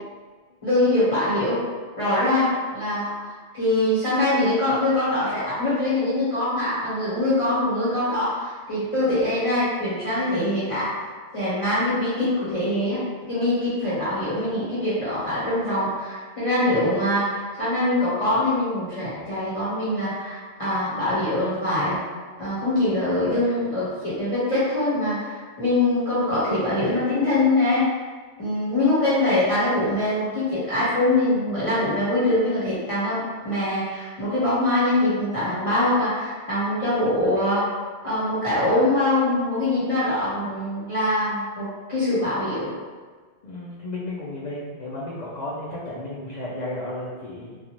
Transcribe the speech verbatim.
Lương hiệu bá hiếu rõ ràng là thì sau này những cái con người con đó sẽ áp lực lên những người con khác, những người con của người con đó, thì từ thế hệ này chuyển sang thế hệ khác sẽ mang cái bi kịch của thế hệ, cái bi kịch phải báo hiếu với những cái việc đó khá trân trọng. Thế nên nếu mà sau này mình có con thì mình cũng sẽ dạy con mình là à, báo hiếu phải à, không chỉ là ở dừng ở khía cạnh vật chất thôi, mà mình còn có thể báo hiếu trong tinh thần này. Mình không cần phải tặng cho bố mẹ một cái chiếc iPhone thì mới là bố mẹ vui tươi, mình có thể tặng cho mẹ một cái bóng hoa nhân dịp tặng hàng bao, mà tặng cho bố uh, một cái ốm, một cái dịp nào đó là một cái sự báo hiếu. Ừ, mình mình cũng nghĩ vậy. Nếu mà mình có con thì chắc chắn mình cũng sẽ dạy đó là chỉ